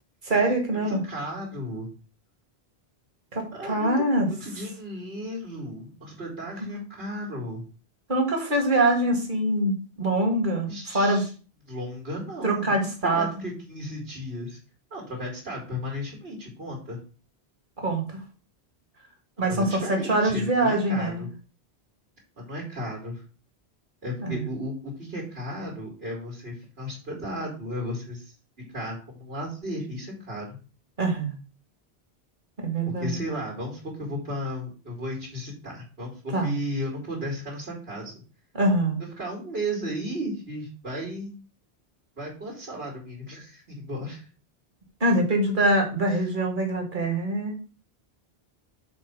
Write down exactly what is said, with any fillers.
Sério que Muito não? caro. Ah, muito, muito Capaz. dinheiro. Hospedagem é caro. Tu nunca fez viagem assim longa, fora Longa trocar não. de Como é estado? que é quinze dias? Não, trocar de estado permanentemente, conta. Conta. Não, Mas mas é são só sete horas de diferente, não é viagem, né? caro. Mas não é caro. É porque É. o, o, o que que é caro é você ficar hospedado, é você ficar como um lazer, isso é caro. É Porque, verdade. sei lá, vamos supor que eu vou para, eu vou aí te visitar. Vamos supor Tá. que eu não pudesse ficar nessa casa. Se eu Aham. ficar um mês aí, fi, vai, vai quanto salário mínimo embora? Ah, depende da, da região da Inglaterra.